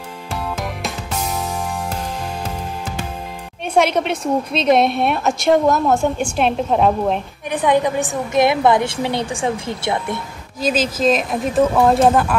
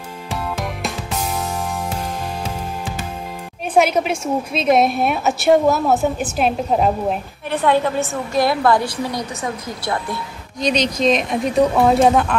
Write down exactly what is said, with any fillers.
मेरे सारे कपड़े सूख भी गए हैं। अच्छा हुआ मौसम इस टाइम पे ख़राब हुआ है। मेरे सारे कपड़े सूख गए हैं, बारिश में नहीं तो सब भीग जाते। ये देखिए अभी तो और ज़्यादा